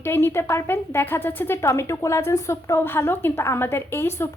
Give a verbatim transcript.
এটাই নিতে পারবেন। দেখা যাচ্ছে যে টমেটো কোলাজেন স্যুপটাও ভালো, কিন্তু আমাদের এই স্যুপ